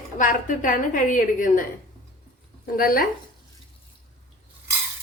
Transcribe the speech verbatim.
വറുത്തിട്ടാണ് കഴുകിയെടുക്കുന്നത്. ഉണ്ടല്ലേ?